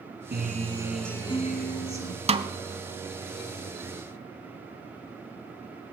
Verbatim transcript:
(no speech)